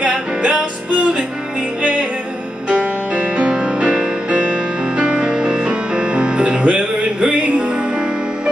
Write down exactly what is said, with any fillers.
Got gospel in the air, and Reverend Green